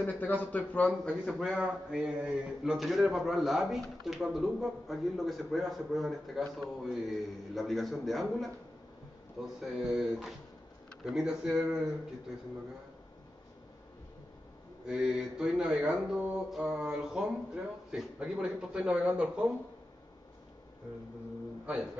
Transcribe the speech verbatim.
En este caso estoy probando, aquí se prueba, eh, lo anterior era para probar la A P I, estoy probando Lookbook, aquí es lo que se prueba, se prueba en este caso eh, la aplicación de Angular. Entonces, permite hacer, ¿qué estoy haciendo acá? Eh, estoy navegando al home, creo, sí, aquí por ejemplo estoy navegando al home, ah ya.